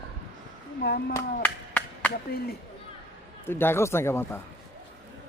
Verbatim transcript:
তুই ডাকস না কেমন তা